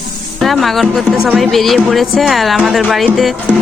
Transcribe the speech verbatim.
মা গণপতিতে সবাই বেরিয়ে পড়েছে আর আমাদের বাড়িতে